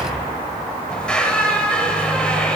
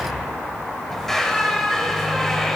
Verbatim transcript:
(no speech)